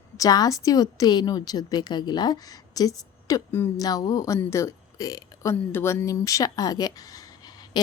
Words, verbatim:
ಜಾಸ್ತಿ ಹೊತ್ತು ಏನು ಉಜ್ಜೋದು ಬೇಕಾಗಿಲ್ಲ. ಜಸ್ಟ್ ನಾವು ಒಂದು ಒಂದು ಒಂದು ನಿಮಿಷ ಹಾಗೆ